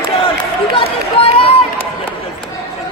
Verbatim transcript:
You got this, Brian!